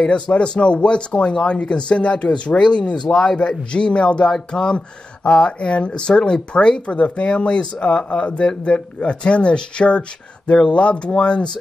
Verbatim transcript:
Let us know what's going on. You can send that to Israeli News Live at gmail dot com. Uh, and certainly pray for the families uh, uh, that, that attend this church, their loved ones,